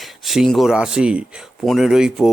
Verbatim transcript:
সিংহ রাশি পনেরোই পৌষ